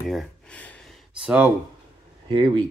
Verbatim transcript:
here. So here we